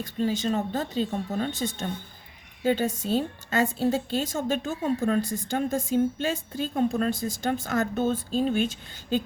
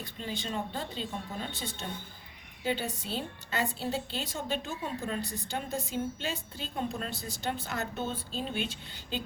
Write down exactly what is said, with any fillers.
explanation of the three component system. Let us see. As in the case of the two component system, the simplest three component systems are those in which liquid